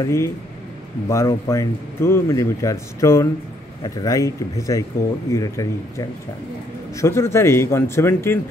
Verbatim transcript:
twelve point two millimeter stone at right vesico-uretary junction. seventeen তারিখ on seventeenth